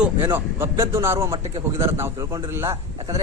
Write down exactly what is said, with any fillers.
ಏನೋ ಗಬ್ಬೆದ್ದು ನಾರುವ ಮಟ್ಟಕ್ಕೆ ಹೋಗಿದಾರೆ ನಾವು ತಿಳ್ಕೊಂಡಿರಲಿಲ್ಲ. ಯಾಕಂದ್ರೆ